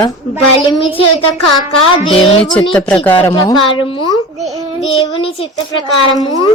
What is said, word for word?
బలిమి చేత కాక దేవుని చిత్త ప్రకారము దేవుని చిత్త ప్రకారము